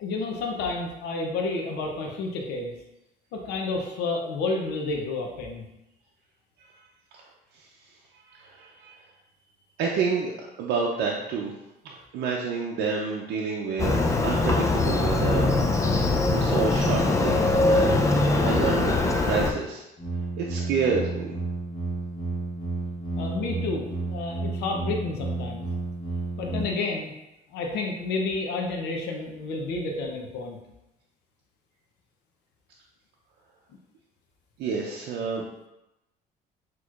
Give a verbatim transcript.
You know, sometimes I worry about my future kids. What kind of uh, world will they grow up in? I think about that too. Imagining them dealing with unpredictable weather, resource shortages, and uncontrolled prices. It scares me. Uh, me too. Uh, it's heartbreaking sometimes. But then again, I think maybe our generation will be the turning point. Yes, uh,